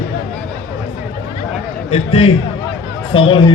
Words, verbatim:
Etti. Sabah